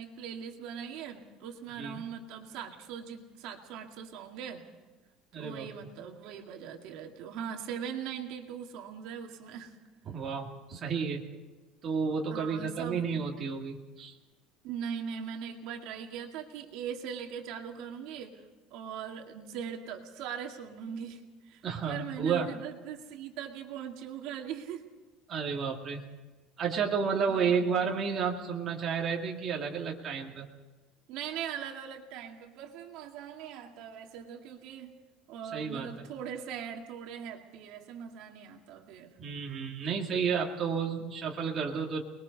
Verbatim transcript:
एक प्लेलिस्ट बनाई है, उसमें अराउंड मतलब सात सौ सात सौ आठ सौ सॉन्ग है, तो वही मतलब वही बजाती रहती हूँ। हाँ सेवन नाइन्टी टू सॉन्ग्स है उसमें। वाह सही है, तो वो तो कभी खत्म ही नहीं होती होगी। नहीं नहीं, मैंने एक बार ट्राई किया था कि ए से लेके चालू करूंगी और जेड तक सारे सुनूंगी, पर मैंने अभी तक सी तक ही पहुंची हूँ खाली। अरे बाप रे। अच्छा तो मतलब वो एक बार में ही आप सुनना चाह रहे थे कि अलग अलग टाइम पे? नहीं नहीं, अलग अलग टाइम पे, पर फिर मजा नहीं आता वैसे तो, क्योंकि सही बात मतलब है, थोड़े सैड थोड़े हैप्पी, वैसे मजा नहीं आता फिर। हम्म नहीं सही है, अब तो शफल कर दो तो